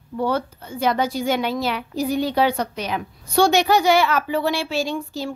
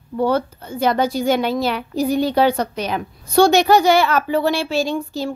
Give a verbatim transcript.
बहुत ज़्यादा चीज़ें नहीं हैं, इजीली कर सकते हैं। सो so, देखा जाए आप लोगों ने पेयरिंग स्कीम